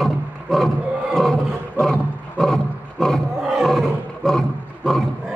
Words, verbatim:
(no speech)